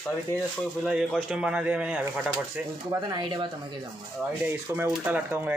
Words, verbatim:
तो अभी तेजस को फिलहाल ये कॉस्ट्यूम बना दिया मैंने यहाँ पे फटाफट से। उसको पता ना आइडिया बता मैं क्या जाऊँगा आइडिया इसको मैं उल्टा लटकाऊंगा